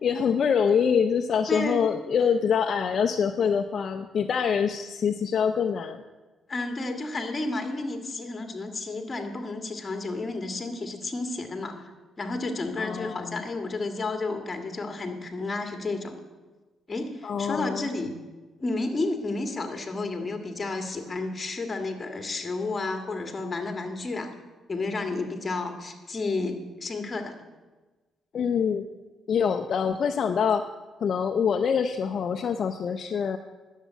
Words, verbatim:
也很不容易。就小时对，候又比较矮，要学会的话，比大人骑其实要更难。嗯，对，就很累嘛，因为你骑可能只能骑一段，你不可能骑长久，因为你的身体是倾斜的嘛，然后就整个人就好像，哦哎，我这个腰就感觉就很疼啊，是这种。哎，说到这哦，里，你们你你们小的时候有没有比较喜欢吃的那个食物啊，或者说玩的玩具啊，有没有让你比较记忆深刻的？嗯，有的，我会想到，可能我那个时候上小学是。